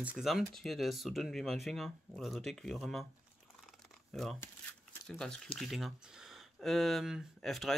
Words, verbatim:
Insgesamt hier, der ist so dünn wie mein Finger oder so dick, wie auch immer. Ja, sind ganz cute die Dinger. Ähm, F drei